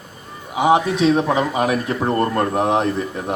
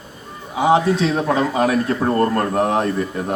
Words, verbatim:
ആദ്യം ചെയ്ത പടം ആണ് എനിക്കെപ്പോഴും ഓർമ്മ വരുന്നത്. അതാ ഇത്.